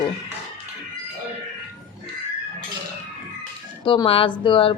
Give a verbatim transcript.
তো মাছ দেওয়ার